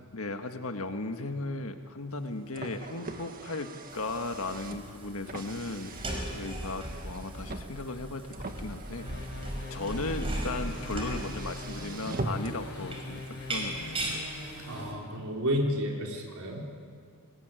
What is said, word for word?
네, 하지만 영생을 한다는 게 행복할까라는 부분에서는 저희가 어, 다시 생각을 해봐야 될 것 같긴 한데, 저는 일단 결론을 먼저 말씀드리면 아니라고 좀 표현을. 아, 그럼 왜인지 알 수 있을까요?